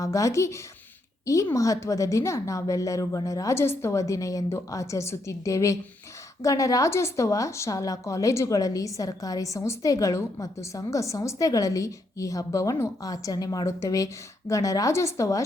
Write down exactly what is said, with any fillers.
ಹಾಗಾಗಿ ಈ ಮಹತ್ವದ ದಿನ ನಾವೆಲ್ಲರೂ ಗಣರಾಜ್ಯೋತ್ಸವ ದಿನ ಎಂದು ಆಚರಿಸುತ್ತಿದ್ದೇವೆ. ಗಣರಾಜ್ಯೋತ್ಸವ ಶಾಲಾ ಕಾಲೇಜುಗಳಲ್ಲಿ, ಸರ್ಕಾರಿ ಸಂಸ್ಥೆಗಳು ಮತ್ತು ಸಂಘ ಸಂಸ್ಥೆಗಳಲ್ಲಿ ಈ ಹಬ್ಬವನ್ನು ಆಚರಣೆ ಮಾಡುತ್ತವೆ. ಗಣರಾಜ್ಯೋತ್ಸವ